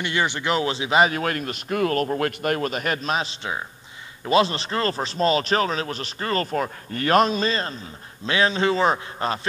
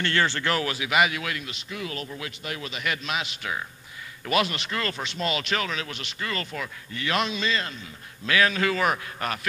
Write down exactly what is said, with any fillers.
many years ago was evaluating the school over which they were the headmaster. It wasn't a school for small children. It was a school for young men, men who were uh,